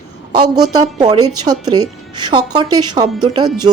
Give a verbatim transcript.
অজ্ঞতা পরের ছত্রে শকটে শব্দটা